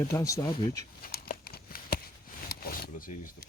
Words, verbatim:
Don't stoppage. Possibilities.